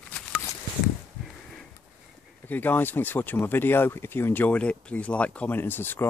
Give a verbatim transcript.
Okay guys, thanks for watching my video. If you enjoyed it, please like, comment and subscribe.